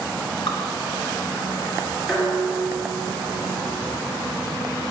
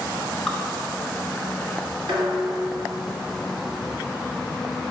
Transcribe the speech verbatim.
(no speech)